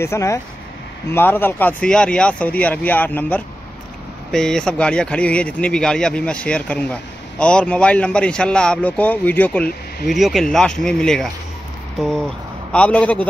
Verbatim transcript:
Station है मारद अल Qadisiyyah Riyadh Saudi Arabia आठ नंबर पे ये सब गाड़ियाँ खड़ी हुई है। जितनी भी गाड़ियाँ अभी मैं शेयर करूँगा और मोबाइल नंबर इंशाल्लाह आप लोग को वीडियो को वीडियो के लास्ट में मिलेगा। तो आप लोगों से